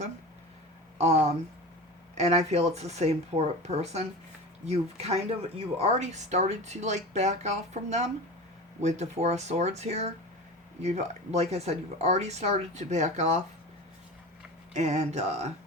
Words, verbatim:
Um, and I feel it's the same for a person. You've kind of, you've already started to like back off from them with the Four of Swords here. You've, like I said, you've already started to back off. And, uh,